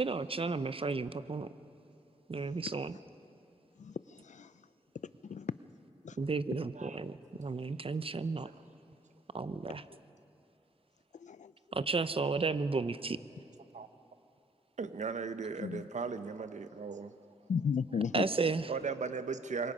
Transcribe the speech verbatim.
Ila wachana mmefurahi mpaka nimevisoona. Big important. My intention not on that. Wachana so whatever bomiti. Ngana ide ide pale nyama de. I say. Oda bane betia.